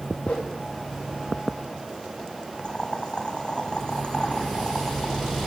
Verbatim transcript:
(no speech)